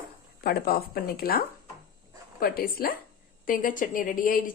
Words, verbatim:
அடுப்பை ஆஃப் பண்ணிக்கலாம். இப்போ டேஸ்ட்ல தேங்காய் சட்னி ரெடி ஆயிடுச்சு.